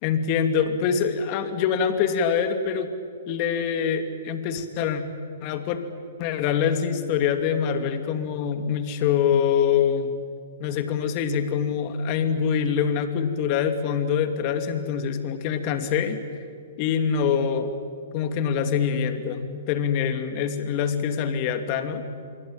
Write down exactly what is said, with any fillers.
Entiendo. Pues ah, yo me la empecé a ver, pero le empezaron a poner a las historias de Marvel como mucho, no sé cómo se dice, como a imbuirle una cultura de fondo detrás, entonces como que me cansé y no, como que no la seguí viendo. Terminé en, es- en las que salía Thanos